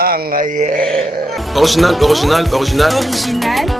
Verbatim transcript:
Ah, yeah. Original, original, original. Original.